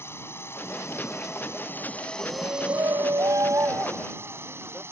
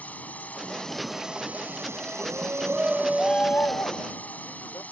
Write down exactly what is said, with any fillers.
(no speech)